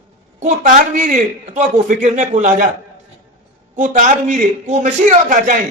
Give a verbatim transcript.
ကိုသားသမီးတွေအတွက်ကို fikir နဲ့ကိုလာကြကိုသားသမီးတွေကိုမရှိတော့ခါကျရင်